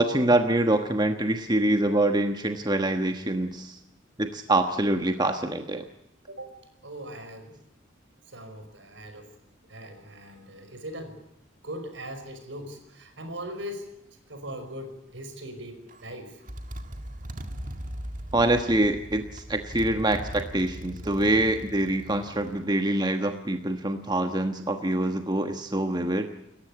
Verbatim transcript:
Watching that new documentary series about ancient civilizations. It's absolutely fascinating. Oh, I have some of the ad of that, and uh, is it as good as it looks? I'm always looking for a good history deep dive. Honestly, it's exceeded my expectations. The way they reconstruct the daily lives of people from thousands of years ago is so vivid.